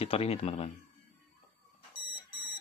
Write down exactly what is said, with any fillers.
Kompositor ini teman-teman.